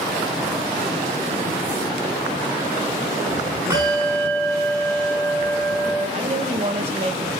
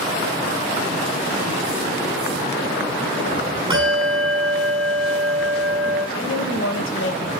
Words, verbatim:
I really wanted to make